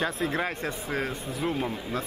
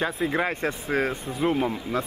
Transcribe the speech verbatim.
Сейчас играю сейчас с, с зумом на